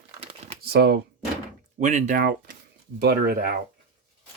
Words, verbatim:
So when in doubt, butter it out.